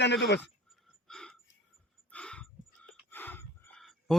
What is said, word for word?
जाने तो बस।